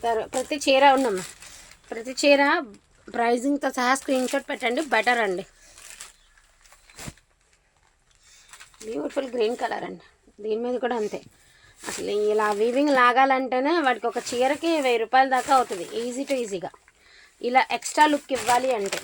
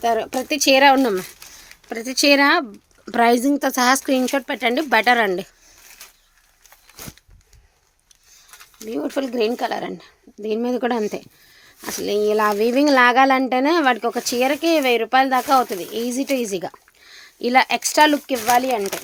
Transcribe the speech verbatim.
तर ప్రతి చీర ఉన్నాం ప్రతి చీర ప్రైజింగ్తో సహా స్క్రీన్ షాట్ పెట్టండి, బెటర్ అండి. బ్యూటిఫుల్ గ్రీన్ కలర్ అండి, దీని మీద కూడా అంతే. అసలు ఇలా వీవింగ్ లాగాలంటేనే వాటికి ఒక చీరకి వెయ్యి రూపాయల దాకా అవుతుంది ఈజీ టు ఈజీగా. ఇలా ఎక్స్ట్రా లుక్ ఇవ్వాలి అంటే